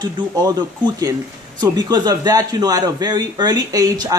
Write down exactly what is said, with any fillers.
to do all the cooking. So because of that, you know, at a very early age, I